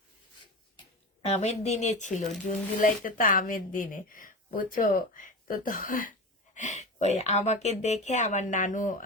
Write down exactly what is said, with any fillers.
আমের দিনে ছিল, জুন জুলাইতে তো আমের দিনে, বুঝছো তো। তো ওই আমাকে দেখে আমার নানু